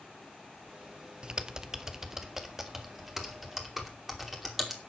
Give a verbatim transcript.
(no speech)